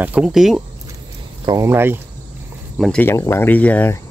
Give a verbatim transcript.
cúng kiến. Còn hôm nay mình sẽ dẫn các bạn đi